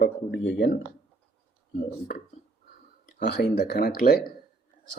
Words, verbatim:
கூடிய எண் மூன்று. ஆக இந்த கணக்கில்